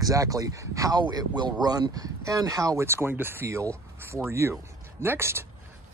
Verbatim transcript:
exactly how it will run and how it's going to feel for you. Next,